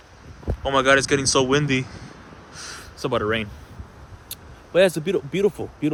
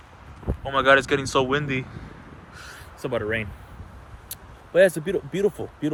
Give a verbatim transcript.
Oh my God, it's getting so windy. It's about to rain. But yeah, it's a beautiful, beautiful, beautiful.